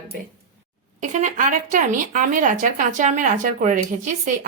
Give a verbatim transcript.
এখানে আর একটা আমি আমের আচার, কাঁচা আমের আচার করে রেখেছি, সেই